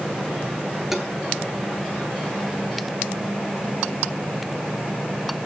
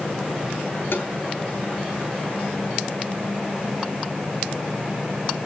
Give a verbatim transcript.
(no speech)